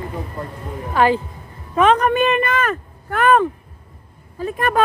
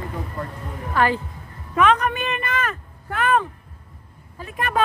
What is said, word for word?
Ay, Tong, come here na! Tong! Halika ba?